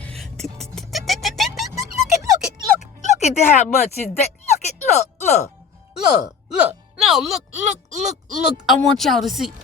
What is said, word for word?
Look at, look at, look, look at how much is that. Look at, look, look, look, look. No, look, look, look, look. I want y'all to see.